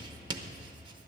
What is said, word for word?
(no speech)